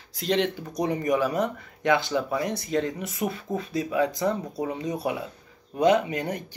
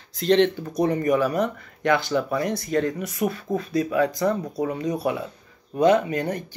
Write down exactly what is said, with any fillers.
Sigaretni bu qo'limga olaman, yaxshilab qarang, sigaretni suf kuf deb aytsam, bu qo'limda yo'qoladi va meni